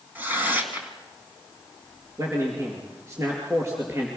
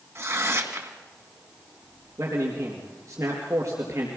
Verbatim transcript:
Weapon in hand, Snap forced the pin.